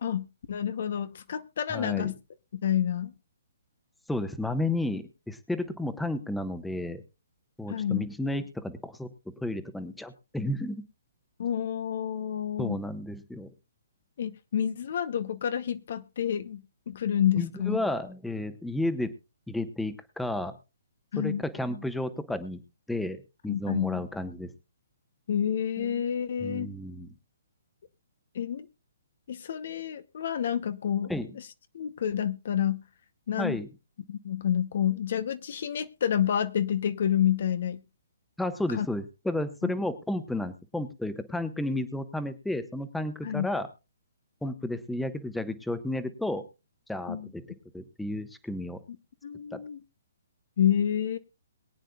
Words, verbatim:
あ、なるほど。使ったらはい。流すみたいな。そうです。まめに、で捨てるとこもタンクなので、こう、ちょっと道はい。の駅とかでこそっとトイレとかにちゃって。おー。そうなんですよ。え、水はどこから引っ張ってくるんです水か？はは、えー家で入れていくか、それい。かキャンプ場とかに行って水をはい。もらう感じです。うえー、ん。え、ねえそれはなんかこはい。う、シンクだったら、なんはい。のかな、こう、蛇口ひねったらバーって出てくるみたいな、あ、そうです、か、そうです。ただ、それもポンプなんです。ポンプというか、タンクに水を溜めて、そのタンクはい。からポンプで吸い上げて蛇口をひねると、ジャーっと出てくるっていう仕組みを作ったと。ええ